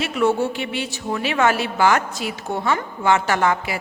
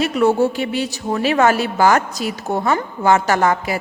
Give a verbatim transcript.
अधिक लोगों के बीच होने वाली बातचीत को हम वार्तालाप कहते हैं।